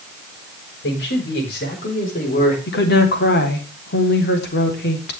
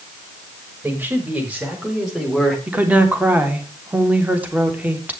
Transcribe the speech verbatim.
They should be exactly as they were. She could not cry, only her throat ached.